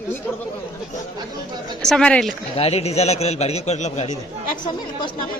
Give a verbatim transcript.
ಗಾಡಿ ಡೀಸೆಲ್ ಹಾಕಿರಲ್ಲ ಬಾಡಿಗೆ ಕೊಡ್ಲಪ್ಪ ಗಾಡಿ